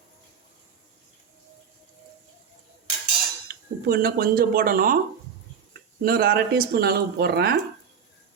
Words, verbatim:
உப்பு இன்னும் கொஞ்சம் போடணும். இன்னொரு அரை டீஸ்பூன் அளவு போடுறேன்.